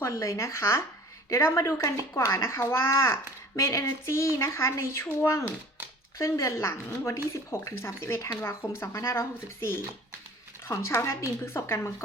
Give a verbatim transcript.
คนเลยนะคะเดี๋ยวเรามาดูกันดีกว่านะคะว่า Main Energy นะคะในช่วงครึ่งเดือนหลังวันที่สิบหกถึงสามสิบเอ็ดธันวาคมสองพันห้าร้อยหกสิบสี่ของชาวธาตุดินพฤษภกันมังกร